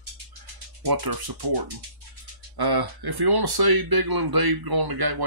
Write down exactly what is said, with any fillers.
what they're supporting. Uh, if you want to see Diggle and Dave go on the Gateway